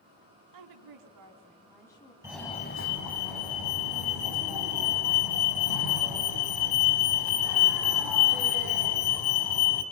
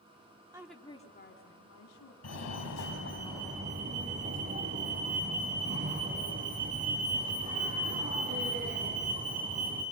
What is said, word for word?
I have a great regard for you, I assure you.